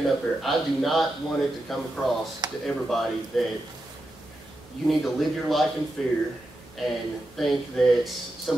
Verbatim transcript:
up here. I do not want it to come across to everybody that you need to live your life in fear and think that some